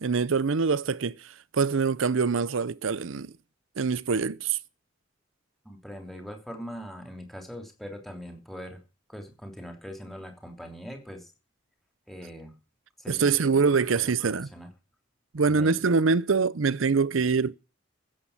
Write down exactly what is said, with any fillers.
en ello, al menos hasta que pueda tener un cambio más radical en, en mis proyectos. Comprendo. De igual forma, en mi caso, espero también poder pues, continuar creciendo en la compañía y pues eh, Estoy seguir seguro de que así siendo será. profesional. Bueno, en este Listo. momento me tengo que ir